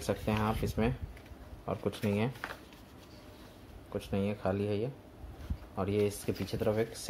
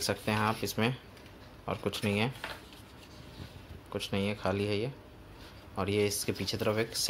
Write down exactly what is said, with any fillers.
सकते हैं आप इसमें, और कुछ नहीं है, कुछ नहीं है, खाली है ये। और ये इसके पीछे तरफ एक